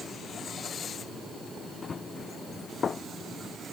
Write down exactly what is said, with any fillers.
(no speech)